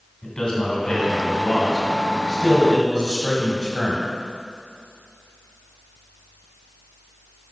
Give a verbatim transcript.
It does not obey Newton's laws. Still, it was a striking experiment.